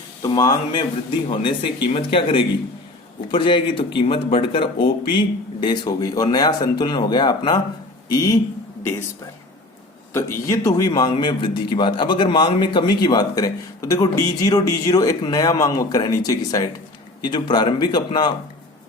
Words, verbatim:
तो मांग में वृद्धि होने से कीमत क्या करेगी, ऊपर जाएगी, तो कीमत बढ़कर ओपी डैश हो गई और नया संतुलन हो गया अपना ई डैश पर। तो ये तो हुई मांग में वृद्धि की बात। अब अगर मांग में कमी की बात करें तो देखो डी जीरो डी जीरो एक नया मांग वक्र है नीचे की साइड। ये जो प्रारंभिक अपना